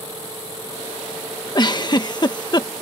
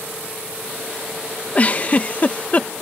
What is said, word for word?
(no speech)